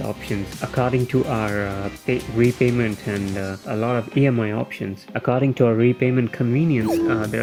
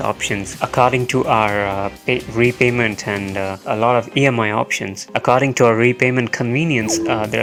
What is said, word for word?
options according to our uh, pay, repayment and uh, a lot of E M I options according to our repayment convenience. Uh, there